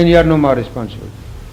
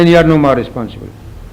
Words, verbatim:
engineer no more responsible.